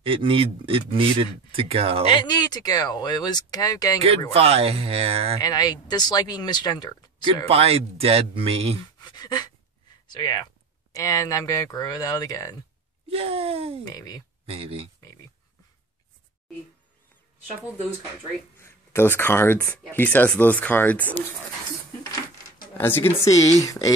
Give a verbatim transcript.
It need it needed to go. It needed to go. It was kind of getting Goodbye, everywhere. Goodbye, hair. And I dislike being misgendered. Goodbye, so. Dead me. So yeah. And I'm gonna grow it out again. Yay! Maybe. Maybe. Maybe. He shuffled those cards, right? Those cards? Yep. He says those cards. Those cards. As you can see,